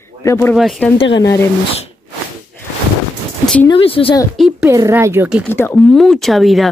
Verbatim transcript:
pero por bastante ganaremos. Si no hubiese usado hiper rayo, que quita mucha vida.